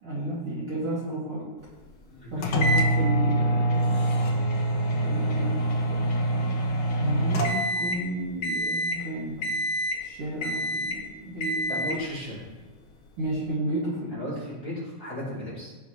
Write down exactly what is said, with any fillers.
قال في كذا سفر لا ما قلتش في الشارع. ماشي في البيت وفي انا قلت في البيت وفي محلات الملابس.